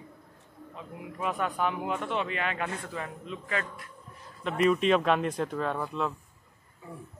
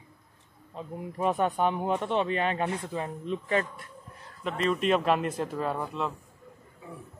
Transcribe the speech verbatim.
और घूम थोड़ा सा शाम हुआ था तो अभी आए गांधी सेतु। And look at the beauty of Gandhi सेतु यार, मतलब